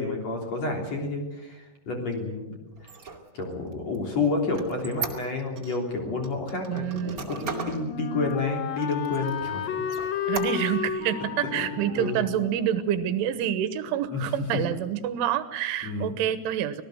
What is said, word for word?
mới có có giải chứ. Lần mình kiểu ủ xu các kiểu cũng là thế mạnh này, nhiều kiểu môn võ khác này cũng đi, đi quyền này, đi đường quyền kiểu thế. Đi đường quyền mình thường toàn dùng đi đường quyền với nghĩa gì ấy, chứ không không phải là giống trong võ. Ừ. Ok, tôi hiểu rồi.